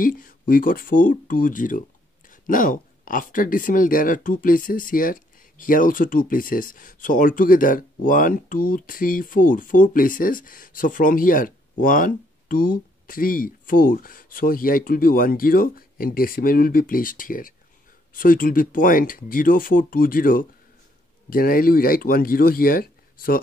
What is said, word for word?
we got four two zero. Now after decimal there are two places here, here also two places. So altogether one, two, three, four, four places. So from here one, two, three, four. So here it will be one zero and decimal will be placed here. So it will be zero point zero four two zero. Generally we write one zero here. So